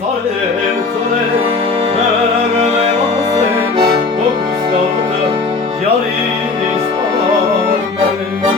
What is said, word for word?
Yarim